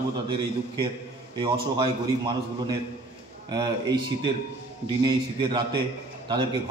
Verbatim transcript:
তাদের এই দুঃখের এই অসহায় গরিব মানুষগুলোনের এই শীতের দিনে এই শীতের রাতে তাদেরকে